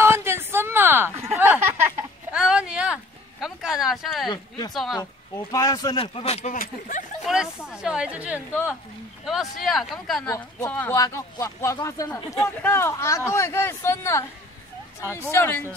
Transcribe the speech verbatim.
按点声嘛！来换你啊！敢不敢啊？下来有种啊！我爸要生了，拜拜拜拜！我的死小孩子就很多，要不要吸啊？敢不敢啊？我我阿公我我阿公生了！我靠，阿公也可以生了，真笑脸。